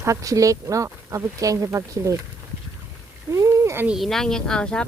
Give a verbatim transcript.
ผักขี้เหล็กเนาะเอาไปแกงใส่ผักขี้เหล็กอืมอันนี้นางยังเอาครับ